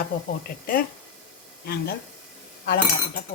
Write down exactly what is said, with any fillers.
அப்போ போட்டுட்டு நாங்கள் அலங்காக்கிட்ட